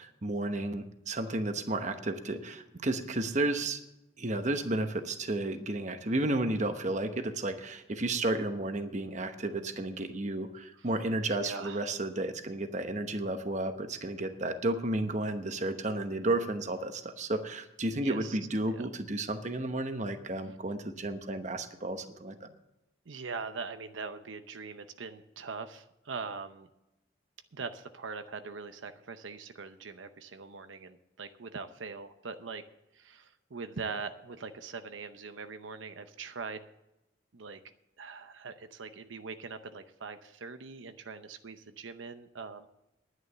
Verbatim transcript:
morning, something that's more active to because because there's you know there's benefits to getting active even when you don't feel like it. It's like if you start your morning being active, it's going to get you more energized for Yeah. the rest of the day. It's going to get that energy level up. It's going to get that dopamine going, the serotonin, the endorphins, all that stuff. So do you think it would be Yes. Yeah. doable to do something in the morning, like um, going to the gym, playing basketball, something like that? Yeah, that I mean, that would be a dream. It's been tough. Um, that's the part I've had to really sacrifice. I used to go to the gym every single morning and like without fail, but like with that, with like a seven a m Zoom every morning, I've tried like it's like it'd be waking up at like five thirty and trying to squeeze the gym in. Um,